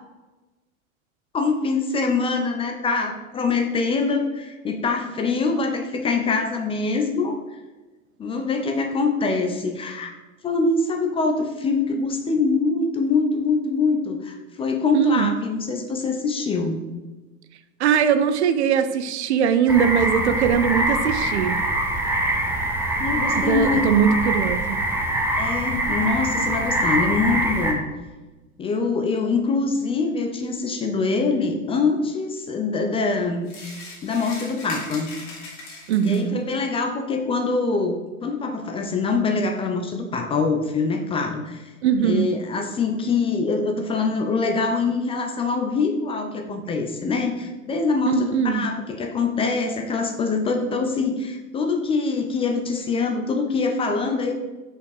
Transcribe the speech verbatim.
Como o fim de semana, né, tá prometendo e tá frio, vou ter que ficar em casa mesmo. Vou ver o que que acontece. Falando nisso, sabe qual outro filme que eu gostei muito, muito, muito, muito? Foi Conclave, Hum. não sei se você assistiu. Ah, eu não cheguei a assistir ainda, mas eu tô querendo muito assistir. Eu gostei Então eu tô muito. muito curiosa. É, nossa, você vai gostar, ele é muito bom. Eu, eu, inclusive, eu tinha assistido ele antes da, da, da morte do Papa. E aí foi Uhum. bem legal porque quando, quando o Papa, fa- assim, não bem legal pela morte do Papa, óbvio, né, claro. É, Uhum. assim que eu eu tô falando o legal em relação ao ritual que acontece, né? Desde a morte do Uhum. Papa, o que que acontece, aquelas coisas todas. Então, assim, tudo que, que ia noticiando, tudo que ia falando,